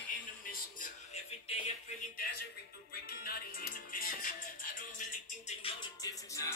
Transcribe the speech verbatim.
Every day I pray and dash and reap, but breaking all the inhibitions. I don't really think they know the difference. Nah,